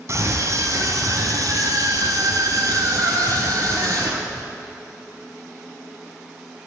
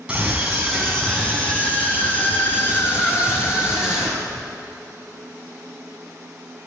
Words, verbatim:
(no speech)